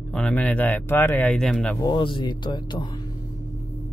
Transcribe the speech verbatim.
Ona mene daje pare, ja idem na voz i to je to.